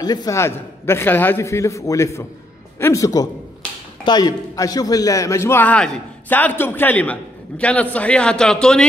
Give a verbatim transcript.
لف هذا، دخل هذه في لف ولفه، امسكه. طيب اشوف المجموعه هذه، ساكتب كلمه ان كانت صحيحه تعطوني